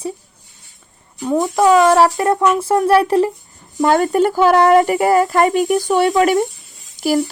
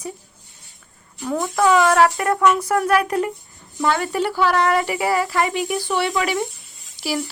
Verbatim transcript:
ମୁଁ ତ ରାତିରେ ଫଙ୍କସନ୍ ଯାଇଥିଲି, ଭାବିଥିଲି ଖରାବେଳେ ଟିକେ ଖାଇ ପିଇକି ଶୋଇ ପଡ଼ିବି, କିନ୍ତୁ